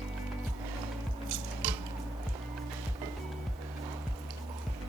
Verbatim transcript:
(no speech)